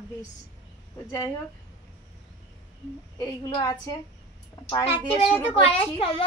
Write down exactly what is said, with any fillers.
বিশ। তো যাই হোক এইগুলো আছে, পায়েস দিয়ে শুরু করছি।